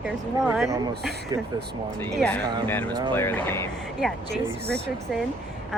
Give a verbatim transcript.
There's one. We can almost skip this one. The yeah. unanimous um, player of the game. Yeah, Jace, Jace. Richardson.